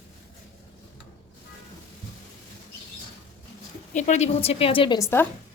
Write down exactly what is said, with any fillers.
এরপরে দিব হচ্ছে পেঁয়াজের বেরেস্তা।